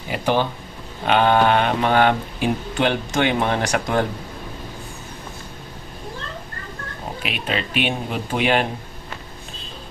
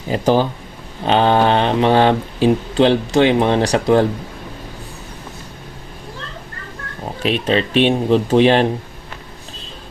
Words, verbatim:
Ito, uh, mga in twelve to, yung mga nasa twelve. Okay, thirteen. Good po yan.